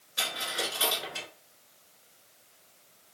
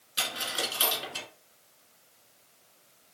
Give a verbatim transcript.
(no speech)